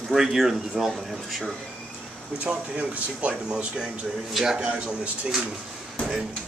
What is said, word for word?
Great year in the development of him for sure. We talked to him because he played the most games of any of the guys on this team, and